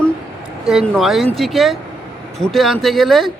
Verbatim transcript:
এই নয় ইঞ্চিকে ফুটে আনতে গেলে